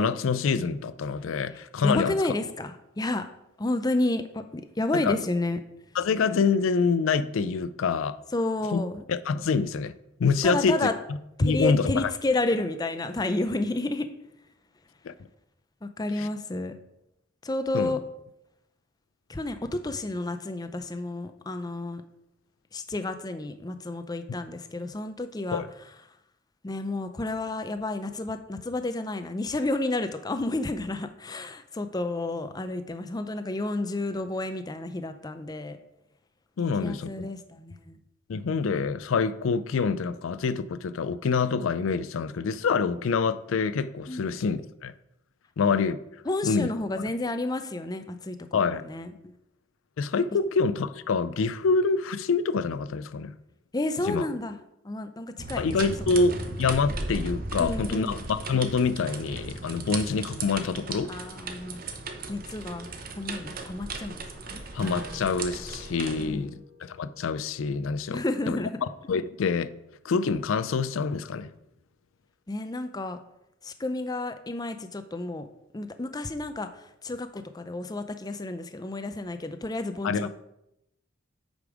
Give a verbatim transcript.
夏のシーズンだったので、かやなばりく暑なかいっですか？いや、本当にあやた。ばいでなんか、すよね。風が全然ないっていうか、本当にそう。暑いんですよね。蒸しただ暑いっていうか、ただ照いい温り、照り度が高い。つけられるみたいな太陽に。わかります。ちょううん。ど去年、一昨年の夏に私もあのしちがつに松本行ったんですけど、その時ははい。ね、もうこれはやばい、夏バ夏バテじゃないな、日射病になるとか思いながら外を歩いてました。本当になんかよんじゅうど超えみたいな日だったんで、そうなんですよ。激アツでしたね。日本で最高気温ってなんか暑いとこって言ったら沖縄とかイメージしちゃうんですけど、実はあれ沖縄って結構涼しいんですよね。周り、本州の方が海だから。全然ありますよね、暑いところはい。がね。で、最高気温確か岐阜の伏見とかじゃなかったですかね。えー、そうなん一番。だ。あ、まあ、なんか近いですね、意外とそこ。山っていうか、うん本当なうん。松本みたいにあの盆地に囲まれたところあー、あの熱がこんなに溜まっちゃうんですかね。ハマっちゃうし、溜まっちゃうし、なんでしょう。でも山越えて空気も乾燥しちゃうんですかね。ね、なんか仕組みがいまいちちょっともうむ昔なんか中学校とかで教わった気がするんですけど思い出せないけど、とりあえず盆地のあれは